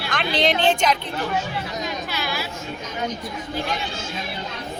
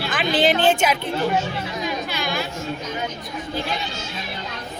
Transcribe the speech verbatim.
আর নিয়ে নিয়েছে আর কি করবো।